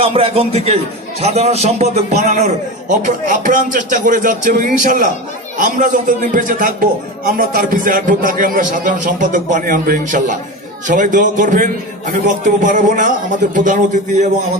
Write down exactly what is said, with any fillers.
আমরা এখন থেকে সাধারণ সম্পাদক বানানোর আপ্রাণ চেষ্টা করে যাচ্ছি এবং ইনশাল্লাহ আমরা যতদিন বেঁচে থাকবো আমরা তার পিছিয়ে হাঁটবো, তাকে আমরা সাধারণ সম্পাদক বানিয়ে আনবো ইনশাল্লাহ। সবাই দোয়া করবেন। আমি বক্তব্য বাড়াবো না, আমাদের প্রধান অতিথি এবং